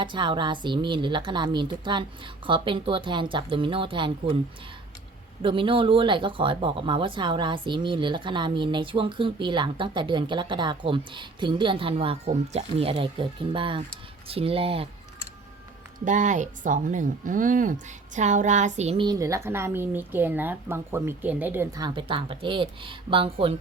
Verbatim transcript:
ชาวราศีมีนหรือลัคนามีนทุกท่านขอเป็นตัวแทนจับโดมิโนแทนคุณโดมิโนรู้อะไรก็ขอให้บอกออกมาว่าชาวราศีมีนหรือลัคนามีนในช่วงครึ่งปีหลังตั้งแต่เดือนกรกฎาคมถึงเดือนธันวาคมจะมีอะไรเกิดขึ้นบ้างชิ้นแรกได้สองหนึ่งอืมชาวราศีมีนหรือลัคนามีนมีเกณฑ์นะบางคนมีเกณฑ์ได้เดินทางไปต่างประเทศบางคน